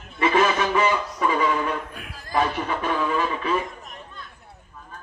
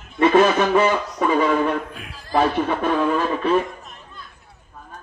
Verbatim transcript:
विक्रिया संघ पुढे बरोबर पाचशे सतरा झालेला विक्री